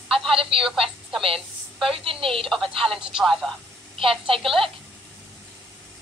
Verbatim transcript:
I've had a few requests come in, both in need of a talented driver. Care to take a look?